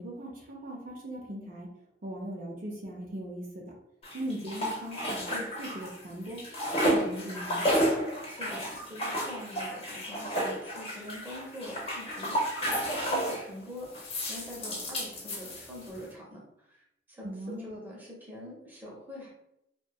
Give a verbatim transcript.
绘画插画发社交平台和网友聊剧情还挺有意思的。那你觉得插画对自己的传播有什么影响？是的，就是这样的一个情况可以确实能帮助自己传播能带动二次的创作热潮呢。像此这个短视频手绘